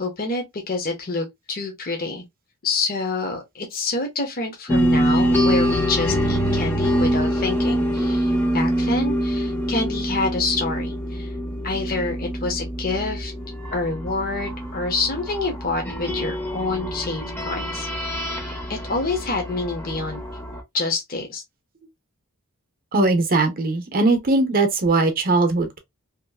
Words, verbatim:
open it because it looked too pretty. So it's so different from now, where we just eat candy without thinking. Back then, candy had a story. Either it was a gift, a reward, or something you bought with your own saved coins. It always had meaning beyond just taste. Oh, exactly. And I think that's why childhood